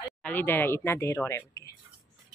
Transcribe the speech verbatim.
खाली दे रहा है, इतना देर हो रहा है उनके।